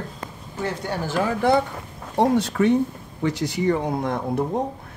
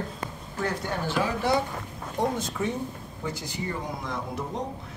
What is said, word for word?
we have the M S R dock on the screen, which is here on uh, on the wall.